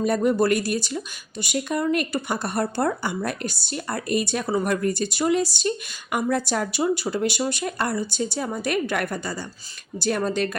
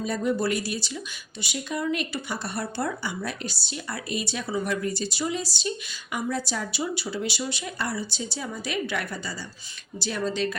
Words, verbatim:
লাগবে বলেই দিয়েছিল। তো সে কারণে একটু ফাঁকা হওয়ার পর আমরা এসছি। আর এই যে এখন ওভারব্রিজে চলে এসছি আমরা চারজন, ছোটো মেসোমশাই আর হচ্ছে যে আমাদের ড্রাইভার দাদা যে আমাদের